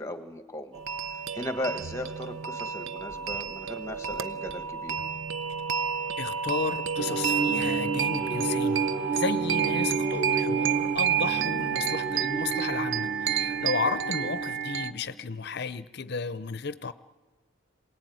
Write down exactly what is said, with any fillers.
أو المقاومة. هنا بقى إزاي أختار القصص المناسبة من غير ما يحصل أي جدل كبير؟ اختار قصص فيها جانب إنساني، زي ناس اختاروا الحوار أو ضحوا لمصلحة المصلحة العامة. لو عرضت المواقف دي بشكل محايد كده ومن غير